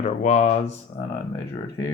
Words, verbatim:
It was, and I measure it here.